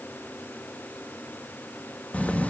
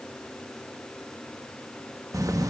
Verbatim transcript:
(no speech)